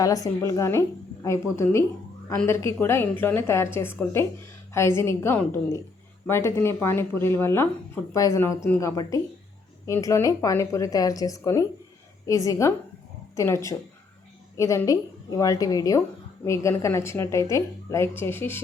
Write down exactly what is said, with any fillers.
చాలా సింపుల్గానే అయిపోతుంది. అందరికీ కూడా ఇంట్లోనే తయారు చేసుకుంటే హైజీనిక్గా ఉంటుంది. బయట తినే పానీపూరీల వల్ల ఫుడ్ పాయిజన్ అవుతుంది కాబట్టి ఇంట్లోనే పానీపూరి తయారు చేసుకొని ఈజీగా తినొచ్చు. ఇదండి ఇవాల్టి వీడియో. మీకు కనుక నచ్చినట్టయితే లైక్ చేసి